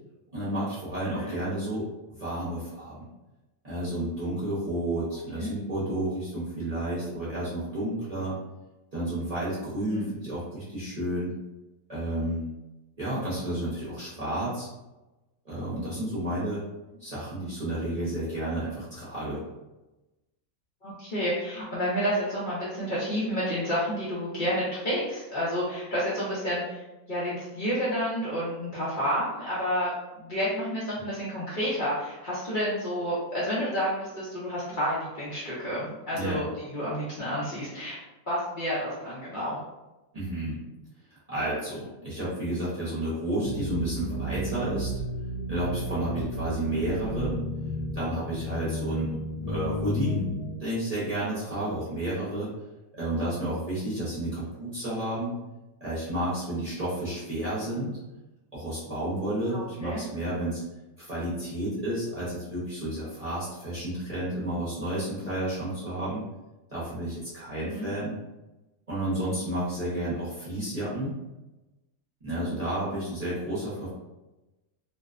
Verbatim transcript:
Und dann mag ich vor allem auch gerne so warme Farben. Ja, so 'n Dunkelrot, ne, so Okay. 'n Bordeaux-Richtung vielleicht, aber eher so noch dunkler. Dann so 'n Waldgrün Mhm. finde ich auch richtig schön. Ähm, ja, ganz klassisch natürlich auch schwarz. Äh, und das sind so meine Sachen, die ich so in der Regel sehr gerne einfach trage. Okay. Und wenn wir das jetzt noch mal 'n bisschen vertiefen mit den Sachen, die du gerne trägst. Also, du hast jetzt so 'n bisschen, ja, den Stil genannt und 'n paar Farben, aber vielleicht machen wir's noch 'n bisschen konkreter. Hast du denn so also, wenn du sagen müsstest, so du hast drei Lieblingsstücke, Ja. also, die du am liebsten anziehst, was wäre das dann genau? Mhm. Also, ich habe, wie gesagt, ja so 'ne Hose, die so 'n bisschen weiter ist. Da habe ich von habe ich quasi mehrere. Dann habe ich halt so 'n, äh, Hoodie, den ich sehr gerne trage, auch mehrere. Äh, und da ist mir auch wichtig, dass sie 'ne Kapuze haben. Äh, ich mag's, wenn die Stoffe schwer sind, auch aus Baumwolle. Ich Okay. mag's mehr, wenn's Qualität ist, als jetzt wirklich so dieser Fast-Fashion-Trend, immer was Neues im Kleiderschrank zu haben. Davon bin ich jetzt kein Mhm. Fan. Und ansonsten mag ich sehr gern auch Fleecejacken. Ne, also da bin ich 'n sehr großer Fa